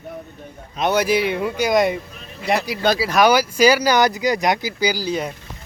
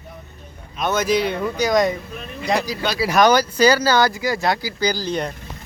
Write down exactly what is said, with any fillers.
આવા જેવી શું કહેવાય જાકેટ બાકેટ હાવ શેર ને આજ કે જાકેટ પહેર લી હે